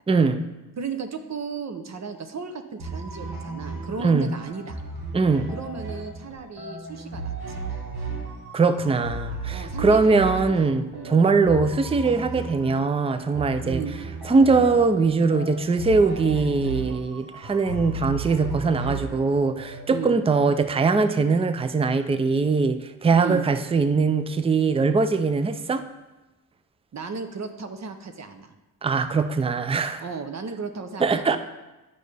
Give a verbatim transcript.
음. 그러니까 쪼끔 자라 그러니까 서울 같은 자란 지역 있잖아. 그런 데가 음. 아니다. 음. 그러면은 차라리 수시가 낫지. 그렇구나. 어 상대적으로 그러면 정말로 수시를 하게 되면 정말 이제 음. 성적 위주로 이제 줄 세우기 하는 방식에서 벗어나 가지고 쪼끔 음. 더 이제 다양한 재능을 가진 아이들이 대학을 갈 음. 수 있는 길이 넓어지기는 했어? 나는 그렇다고 생각하지 않아. 아 그렇구나. 어 나는 그렇다고 생각하지